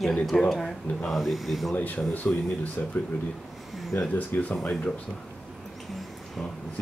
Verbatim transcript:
yeah, then they grow up, uh, they, they don't like each other, so you need to separate really. Mm. Yeah, just give some eye drops. Uh. Okay. Uh,